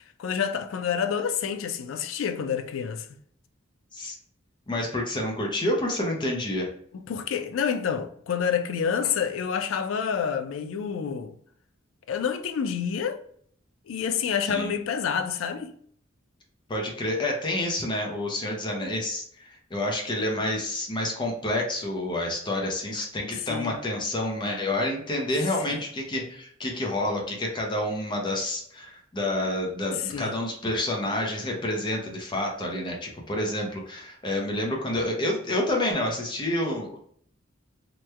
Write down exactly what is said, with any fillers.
Quando eu já, ta- quando eu era adolescente, assim, não assistia quando eu era criança. Mas porque você não curtia ou porque você não entendia? Porque, não, então, quando eu era criança, eu achava meio. Eu não entendia e, assim, achava meio Sim. pesado, sabe? Pode crer. É, tem isso, né? O Senhor dos Anéis, eu acho que ele é mais, mais complexo a história, assim. Você tem que ter uma Sim, atenção maior e entender realmente o sim, que que, o que que rola, o que que cada uma das, da, da, cada um sim. dos personagens representa de fato ali, né? Tipo, por exemplo, é, eu me lembro quando eu, eu, eu também não assisti o